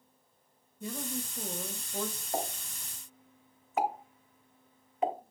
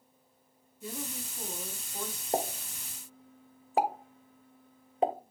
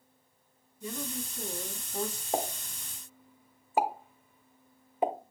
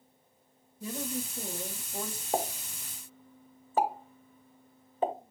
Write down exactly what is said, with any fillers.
Little before, or